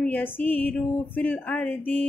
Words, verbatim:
यसीरू fill earthy